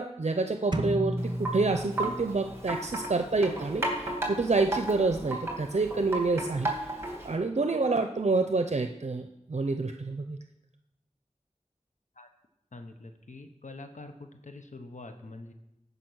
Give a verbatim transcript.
जगाच्या कोपऱ्यावरती कुठेही असेल तरी ते बघ ॲक्सेस करता येतं आणि कुठं जायची गरज नाही. तर त्याचं एक कन्व्हिनियन्स आहे आणि दोन्ही मला वाटतं महत्त्वाचे आहेत दोन्ही दृष्टीने बघितलं. सांगितलं की कलाकार कुठेतरी सुरुवात म्हणजे